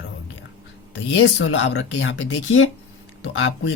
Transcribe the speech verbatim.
हो गया। तो ये सोलह आप रख के यहाँ पे देखिए तो आपको ये